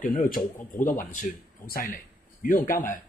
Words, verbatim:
喺度做好多運算，好犀利。如果加埋